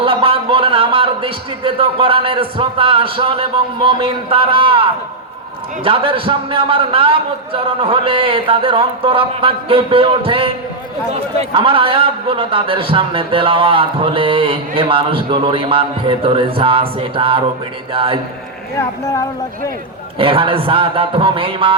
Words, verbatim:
আল্লাহ পাক বলেন আমার দৃষ্টিতে তো কোরআনের শ্রোতা আসল এবং মুমিন তারা যাদের সামনে আমার নাম উচ্চারণ হলে তাদের অন্তরাত্মা কেঁপে ওঠে, আমার আয়াতগুলো তাদের সামনে তেলাওয়াত হলে এই মানুষগুলোর ঈমান ভেতরে যা আছে এটা আরো বেড়ে যায়। এখানে সাদাত হোম ঈমান